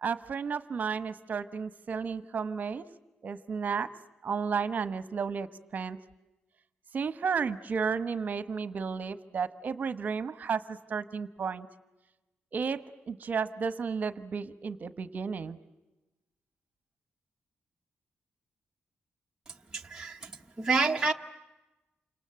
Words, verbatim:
A friend of mine is starting selling homemade snacks online and slowly expand. Seeing her journey made me believe that every dream has a starting point. It just doesn't look big in the beginning. When I